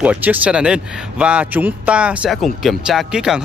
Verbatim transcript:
của chiếc xe này lên và chúng ta sẽ cùng kiểm tra kỹ càng